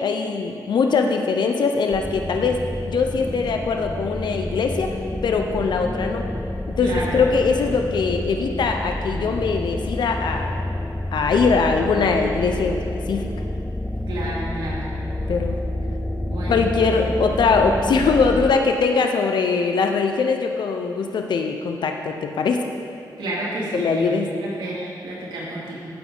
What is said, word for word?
Hay muchas diferencias en las que tal vez yo sí esté de acuerdo con una iglesia, pero con la otra no. Entonces claro. Creo que eso es lo que evita a que yo me decida a, a ir a alguna iglesia específica. Claro, claro. Pero bueno. Cualquier otra opción o duda que tengas sobre las religiones, yo con gusto te contacto, ¿te parece? Claro que sí. Que me ayudes.